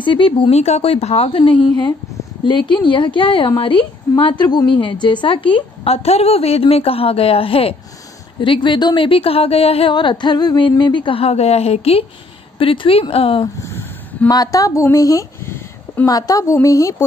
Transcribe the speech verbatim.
किसी भी भूमि का कोई भाग नहीं है, लेकिन यह क्या है, हमारी मातृभूमि है, जैसा कि अथर्ववेद में कहा गया है। ऋग्वेदों में भी कहा गया है और अथर्ववेद में भी कहा गया है कि पृथ्वी माता भूमि ही माता भूमि ही